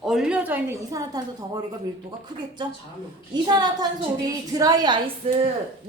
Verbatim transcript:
얼려져 있는 이산화탄소 덩어리가 밀도가 크겠죠? 이산화탄소 우리 드라이 아이스